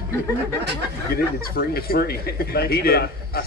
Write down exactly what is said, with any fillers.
Get it, it's free. It's free. He did.